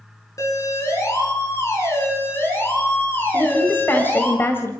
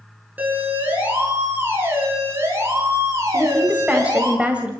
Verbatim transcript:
You think the Spanish like in Basil?